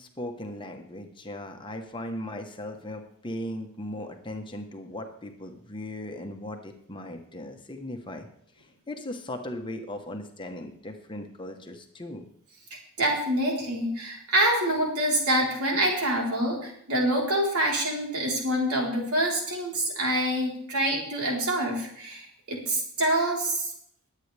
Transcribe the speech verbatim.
spoken language, uh, I find myself uh, paying more attention to what people wear and what it might uh, signify. It's a subtle way of understanding different cultures too. Definitely. I've noticed that when I travel, the local fashion is one of the first things I try to observe. It tells